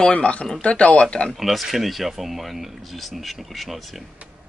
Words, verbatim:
neu machen und das dauert dann. Und das kenne ich ja von meinen süßen Schnuckelschnäuzchen.